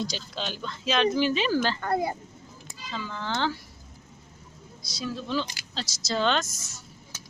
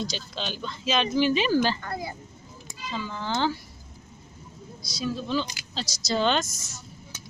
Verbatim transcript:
Galiba. Yardım edeyim mi? Tamam. Şimdi bunu açacağız.